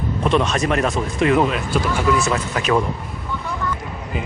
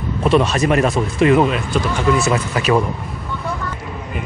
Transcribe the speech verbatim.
ことの始まりだそうですというのをちょっと確認しました先ほど。